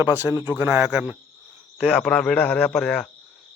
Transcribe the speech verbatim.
ਪਾਸੇ ਨੂੰ ਚੁਗਣ ਆਇਆ ਕਰਨ ਤੇ ਆਪਣਾ ਵਿਹੜਾ ਹਰਿਆ ਭਰਿਆ